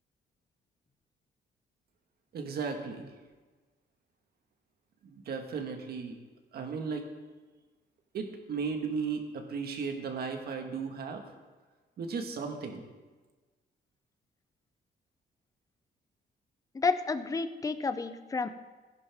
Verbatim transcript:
Exactly. Definitely. I mean, like, it made me appreciate the life I do have, which is something. That's a great takeaway from